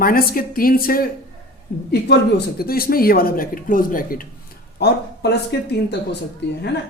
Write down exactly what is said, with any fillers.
Minus के तीन से इक्वल भी हो सकते हैं, तो इसमें ये वाला ब्रैकेट क्लोज ब्रैकेट, और प्लस के तीन तक हो सकती है, है ना।